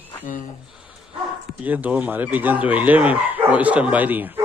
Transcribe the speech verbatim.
ये दो हमारे पिजन जो हिले हुए हैं वो इस टाइम बाहर ही हैं।